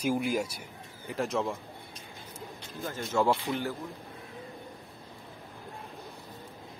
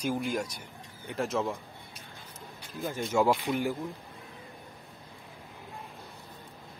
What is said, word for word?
শিউলি আছে, এটা জবা, ঠিক আছে, জবা ফুল দেখুন।